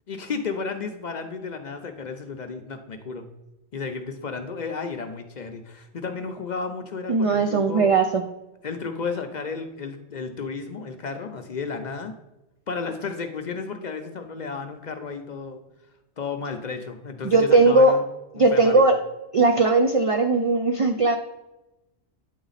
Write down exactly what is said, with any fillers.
Y que te fueran disparando y de la nada sacar el celular y no, me curo. Y seguir disparando, eh, ay, era muy chévere. Yo también jugaba mucho, era con No, el es un truco, juegazo. el truco de sacar el, el, el turismo, el carro, así de la nada, para las persecuciones, porque a veces a uno le daban un carro ahí todo, todo maltrecho. Entonces yo Yo sacaba era tengo, un yo tengo Ferrari. la clave de mi celular, es un- una clave